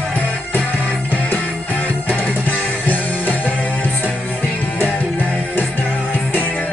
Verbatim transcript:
(no speech)